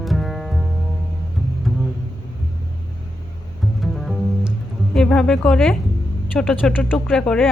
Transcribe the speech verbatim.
এভাবে করে ছোট ছোট টুকরা করে